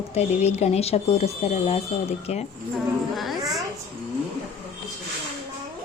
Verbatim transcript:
ಹೋಗ್ತಾ ಇದ್ದೀವಿ, ಗಣೇಶ ಕೂರಿಸ್ತಾರಲ್ಲ, ಸೊ ಅದಕ್ಕೆ